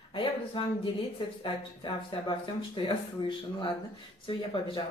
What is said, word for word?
А я буду с вами делиться обо всем, что я слышу. Ну ладно, все, я побежала.